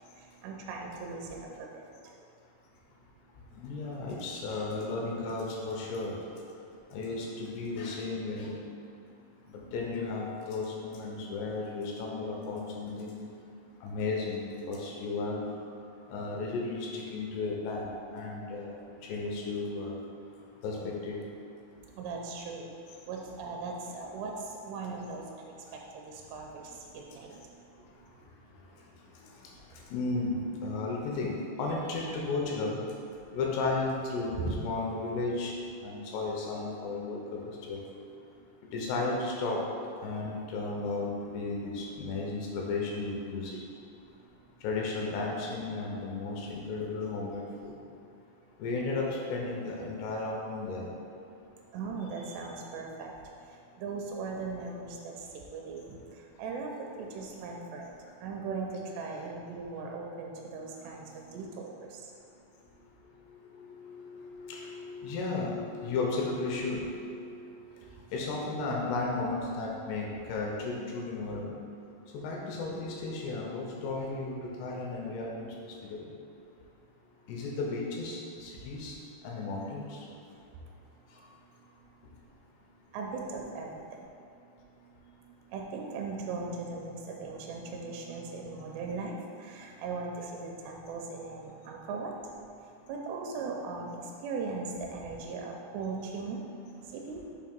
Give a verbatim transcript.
I'm trying to loosen up a bit. Yeah, it's uh, learning curves for sure. I used to be the same way, but then you have those moments where you stumble upon something amazing. First, you are uh, rigidly sticking to a plan, and uh, it changes your uh, perspective. That's true. What's uh, that's uh, what's one of those unexpected discoveries you've made? Hmm. Uh, let me think. On a trip to Portugal, we were driving through a small village and saw a sign for a local festival. We decided to stop, and it turned out to be this amazing celebration with music, traditional dancing, and the most incredible homemade food. We ended up spending the entire afternoon there. Oh, that sounds perfect. Those are the memories that stick with you. I love that you just went for it. I'm going to try and be more open to those kinds of detours. Yeah, you absolutely should. It's often the unplanned moments that make a trip truly memorable. So back to Southeast Asia, what's drawing you to Thailand and Vietnam specifically? Is it the beaches, the cities, and the mountains? A bit of everything. I think I'm drawn to the mix of ancient traditions and modern life. I want to see the temples in Angkor Wat, but also um, experience the energy of Ho Chi Minh City.